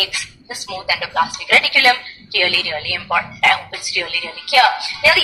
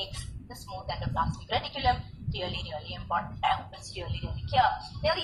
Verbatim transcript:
makes the smooth and the plastic reticulum really, really important. I hope it's really, really clear. Now, the